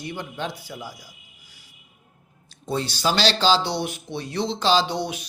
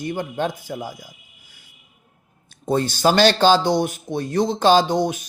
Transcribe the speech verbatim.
जीवन व्यर्थ चला जाता। कोई समय का दोष, कोई युग का दोष,